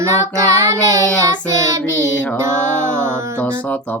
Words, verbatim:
নকালে আছে বৃহৎ শত